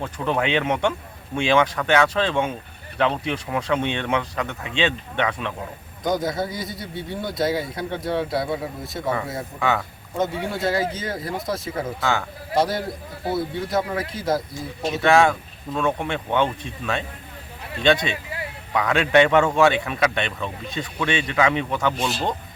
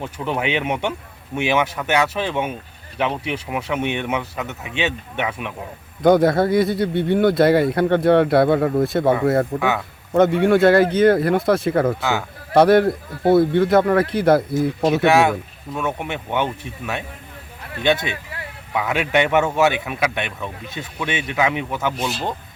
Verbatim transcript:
ছোট ভাইয়ের মতন মুই আমার সাথে আছো এবং যাবতীয় সমস্যা মুই আমার সাথে থাকিয়ে দেখাশোনা করো। দাদা দেখা গিয়েছে যে বিভিন্ন জায়গায় এখানকার যারা ড্রাইভাররা রয়েছে বাগড়া এয়ারপোর্টে ওরা বিভিন্ন জায়গায় গিয়ে হেনস্থার শিকার হচ্ছে, তাদের বিরুদ্ধে আপনারা কি পদক্ষেপ নেবেন? কোনো রকমে হওয়া উচিত নয়, ঠিক আছে? পাহাড়ের ড্রাইভার হোক আর এখানকার ড্রাইভার হোক, বিশেষ করে যেটা আমি কথা বলবো